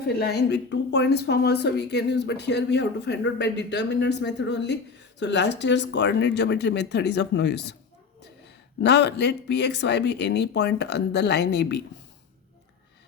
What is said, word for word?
a line with two points form also we can use, but here we have to find out by determinants method only. So last year's coordinate geometry method is of no use. Now let P X Y be any point on the line A B.